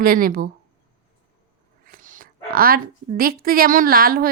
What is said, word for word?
তুলে নেব। আর দেখতে যেমন লাল হয়ে